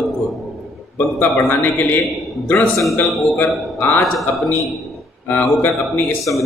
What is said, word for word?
बंधुता बढ़ाने के लिए दृढ़ संकल्प होकर आज अपनी होकर अपनी इस